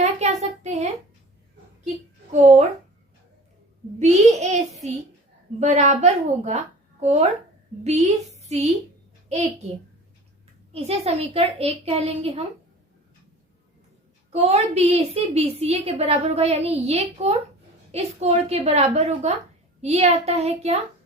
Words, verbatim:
कह क्या सकते हैं कि कोण बी ए सी बराबर होगा कोण बी सी ए के। इसे समीकरण एक कह लेंगे हम। कोण बी ए सी बी सी ए के बराबर होगा, यानी ये कोण इस कोण के बराबर होगा। ये आता है क्या,